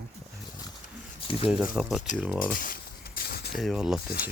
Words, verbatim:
Videoyu da kapatıyorum abi. Eyvallah, teşekkür